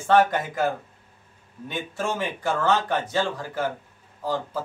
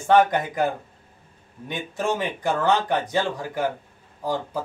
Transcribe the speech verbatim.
ऐसा कहकर नेत्रों में करुणा का जल भरकर और